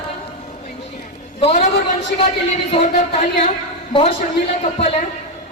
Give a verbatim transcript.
गौरव और वंशिका के लिए भी जोरदार तालियां। बहुत शर्मीला कपल है।